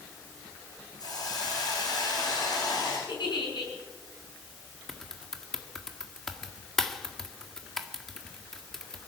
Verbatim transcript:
(no speech)